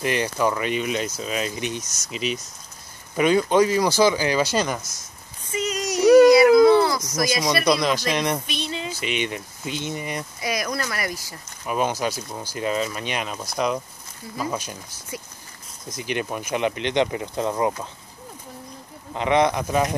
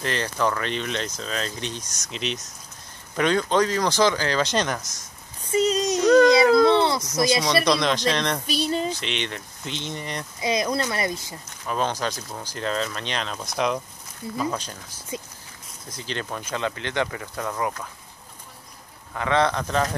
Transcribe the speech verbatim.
Sí, está horrible y se ve gris, gris. Pero hoy vimos eh, ballenas. Sí, uh, hermoso. Y un montón de ballenas. Delfines. Sí, delfines. Eh, una maravilla. Vamos a ver si podemos ir a ver mañana pasado uh-huh. más ballenas. Sí. No sé si quiere ponchar la pileta, pero está la ropa. Arra, atrás de